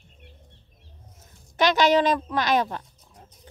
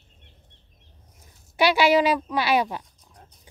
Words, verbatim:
Kayak kayu nih mak ya Pak.